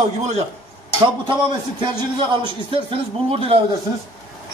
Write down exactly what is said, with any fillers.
gibi olacak. Tabi bu tamamen sizin tercihinize kalmış. İsterseniz bulgur da ilave edersiniz.